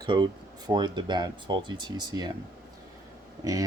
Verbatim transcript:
code for the bad faulty T C M. And